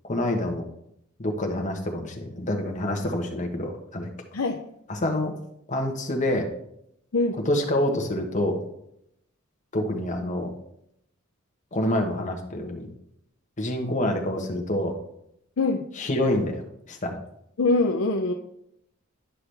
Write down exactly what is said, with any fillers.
この間もどっかで話したかもしれない。誰かに話したかもしれないけど、なんだっけ。はい。朝のパンツで今年買おうとすると、特にあの、この前も話したように、婦人コーナーで買おうとすると、うん、広いんだよ、下。うんうんうん。